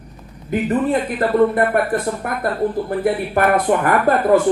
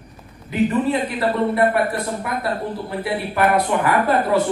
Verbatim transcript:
Di dunia kita belum dapat kesempatan untuk menjadi para sahabat Rasul.